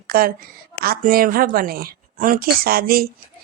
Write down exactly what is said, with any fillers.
कर आत्मनिर्भर बने। उनकी शादी